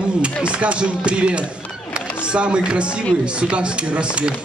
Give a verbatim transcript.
И скажем привет. Самый красивый судакский рассвет.